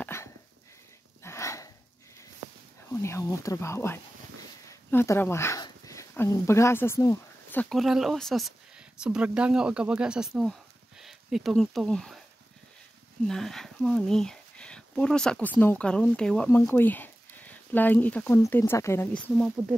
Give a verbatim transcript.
Uni ang trabahoan. No, tara ma. Ang baga asas no. Sa koral o. Sa sobrag danga o kabaga asas no. Ditong-tong. Na, mo ni. Puro sa kusno karon kay wa man koy laing ika-content sa kay nag-isno mga po